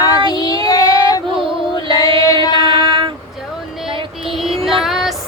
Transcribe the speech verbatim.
धीरे भूले ना जौने तीन